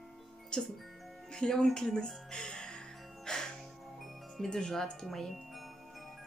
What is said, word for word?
Честно, я вам клянусь. Медвежатки мои.